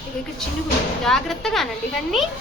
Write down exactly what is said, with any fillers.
ఇక చిన్న జాగ్రత్తగా అనండి ఇవన్నీ